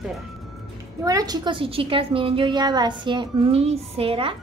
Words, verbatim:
cera. Y bueno, chicos y chicas, miren, yo ya vacié mi cera.